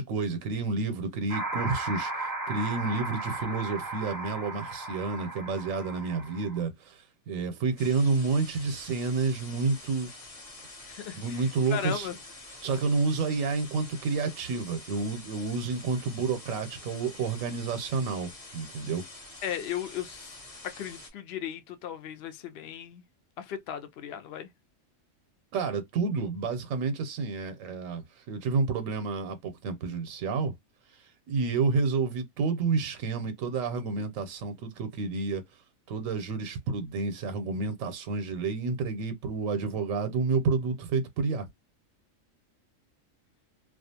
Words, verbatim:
coisas. Criei um livro, criei cursos, criei um livro de filosofia melo-marciana, que é baseada na minha vida. É, fui criando um monte de cenas muito, muito loucas. Caramba. Só que eu não uso a I A enquanto criativa. Eu, eu uso enquanto burocrática ou organizacional, entendeu? É, eu, eu acredito que o direito talvez vai ser bem afetado por I A, não vai? Cara, tudo, basicamente assim, é, é, eu tive um problema há pouco tempo judicial e eu resolvi todo o esquema e toda a argumentação, tudo que eu queria, toda a jurisprudência, argumentações de lei, e entreguei para o advogado o meu produto feito por I A.